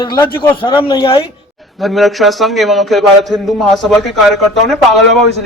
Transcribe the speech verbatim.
निर्लज्ज को शर्म नहीं आई। धर्मरक्षा संघ एवं अखिल भारत हिंदू महासभा के कार्यकर्ताओं ने पागल बाबा